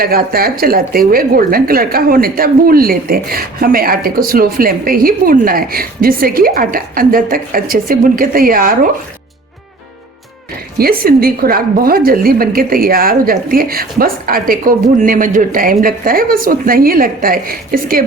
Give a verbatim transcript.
लगातार चलाते हुए गोल्डन कलर का होने तक भून लेते हैं। हमें आटे को स्लो फ्लेम पे ही भूनना है, जिससे कि आटा अंदर तक अच्छे से भुन के तैयार हो। ये सिंधी खुराक बहुत जल्दी बनके तैयार हो जाती है। बस आटे को भूनने में जो टाइम लगता है बस उतना ही लगता है। इसके